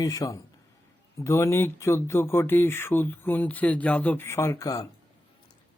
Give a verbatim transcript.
Commission, দৈনিক চোদ্দ কোটি সুদ গুনছে যাদব সরকার।